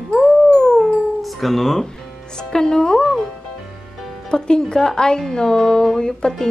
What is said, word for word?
Woo! Skano? Skano? Patingka, I know. You patingka.